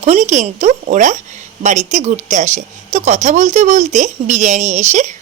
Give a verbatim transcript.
তখনই কিন্তু ওরা বাড়িতে ঘুরতে আসে। তো কথা বলতে বলতে বিরিয়ানি এসে